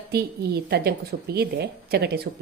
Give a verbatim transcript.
ಈ ತಜ್ಜಂಕು ಸೊಪ್ಪಿಗೆ ಇದೆ ಚಗಟೆ ಸೊಪ್ಪು